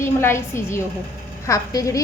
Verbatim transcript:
ਮਲਾਈ ਸੀ ਜੀ ਉਹ ਹਫਤੇ ਜਿਹੜੀ